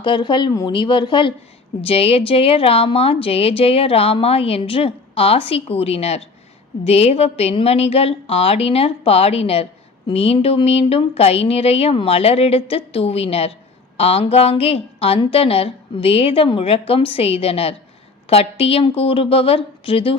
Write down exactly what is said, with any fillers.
நாகர்கள் முனிவர்கள் ஜெய ஜெய ராமா ஜெய ஜெய ராமா என்று ஆசி கூறினர். தேவ பெண்மணிகள் ஆடினர் பாடினர். மீண்டும் மீண்டும் கை நிறைய மலரெடுத்து தூவினர். ஆங்காங்கே அந்தணர் வேத முழக்கம் செய்தனர். கட்டியம் கூறுபவர் பிருது